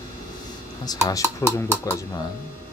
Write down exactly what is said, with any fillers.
한 사십 퍼센트 정도까지만